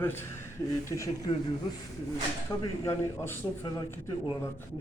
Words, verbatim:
Evet, e, teşekkür ediyoruz. E, tabii yani asrın felaketi olarak